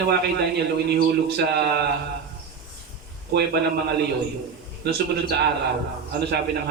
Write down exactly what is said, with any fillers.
Nawa kay Daniel nung inihulog sa kuweba ng mga leon, nung sumunod sa araw, ano sabi ng